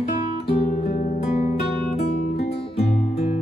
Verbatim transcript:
(no speech)